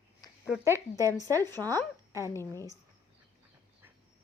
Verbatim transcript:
protect themselves from enemies.